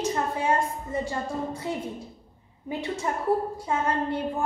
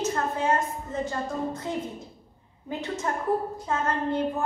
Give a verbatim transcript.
Il traverse le jardin très vite, mais tout à coup, Clara ne voit